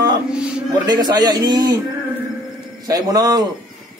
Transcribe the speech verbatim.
Merdeka saya ini. Saya menang.